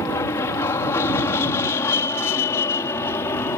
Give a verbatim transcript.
(no speech)